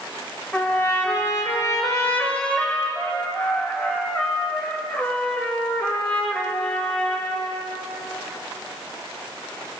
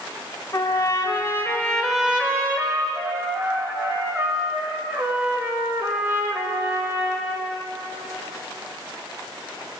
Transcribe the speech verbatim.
(no speech)